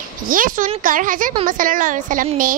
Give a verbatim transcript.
ये सुनकर हज़रत मोहम्मद सल्लल्लाहु अलैहि वसल्लम ने